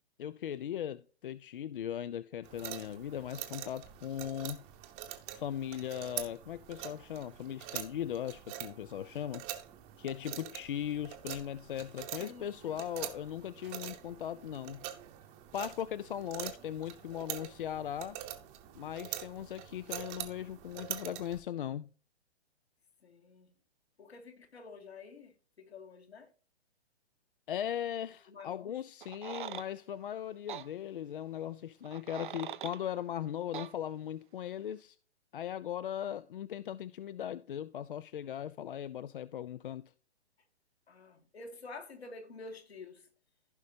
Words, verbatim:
Eu queria ter tido, e eu ainda quero ter na minha vida, mais contato com família. Como é que o pessoal chama? Família estendida, eu acho que assim o pessoal chama. Que é tipo tios, primos, etcétera. Com esse pessoal eu nunca tive muito contato, não. Parte porque eles são longe, tem muitos que moram no Ceará, mas tem uns aqui que eu ainda não vejo com muita frequência, não. Sim. Porque fica longe aí? Fica longe, né? É, Mas, alguns sim, mas pra maioria deles é um negócio estranho, que era que quando eu era mais novo eu não falava muito com eles, aí agora não tem tanta intimidade, entendeu? Pra só chegar e falar, aí, bora sair pra algum canto. ah, eu sou assim também com meus tios.